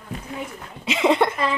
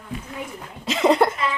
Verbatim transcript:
Maybe. um,